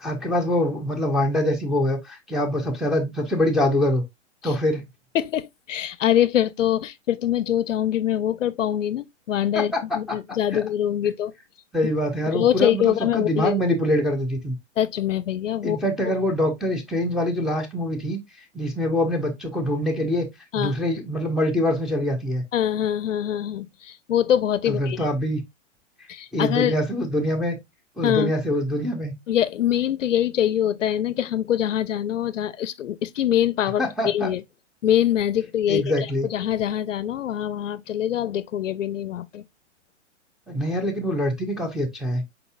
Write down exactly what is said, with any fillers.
आपके पास वो मतलब वांडा जैसी वो है कि आप सबसे ज़्यादा सबसे बड़ी जादूगर हो, तो फिर? अरे फिर तो फिर तो मैं जो चाहूंगी मैं वो कर पाऊंगी ना, वांडा जैसी जादू करूंगी तो सही बात है यार, वो जो पूरा चाहिए मतलब होगा मैं सबका वो ले दिमाग लूंगी। मैनिपुलेट कर देती थी। सच में भैया वो इनफैक्ट अगर वो डॉक्टर स्ट्रेंज वाली जो लास्ट मूवी थी, जिसमें वो अपने बच्चों को ढूंढने के लिए हाँ दूसरे मतलब मल्टीवर्स में चली जाती है, हाँ हाँ हाँ हाँ हाँ, वो तो बहुत ही तो फिर तो बढ़िया है। आप भी इस अगर दुनिया से उस दुनिया में, उस हाँ, दुनिया से उस दुनिया में। ये मेन तो यही चाहिए होता है ना कि हमको जहां जाना हो, जहाँ इस, इसकी मेन पावर तो यही है। मेन मैजिक तो यही है कि एग्जैक्टली आपको exactly. जहां जहां जाना हो वहां वहां आप चले जाओ, आप देखोगे भी नहीं वहां पे। नहीं यार, लेकिन वो लड़ती भी काफी अच्छा है।